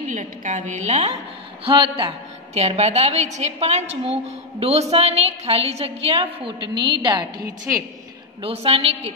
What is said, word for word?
લટકાવેલા હતા। ત્યારબાદ આવે છે પાંચમું, ડોસાને ખાલી જગ્યા ફૂટની દાઢી છે। ડોસાને